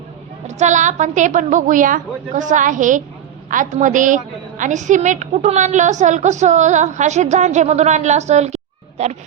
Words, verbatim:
तर चला आपण ते पण बघूया कसं आहे आतमध्ये. आणि सिमेंट कुठून आणलं असेल, कसं असे झांजेमधून आणलं असेल तर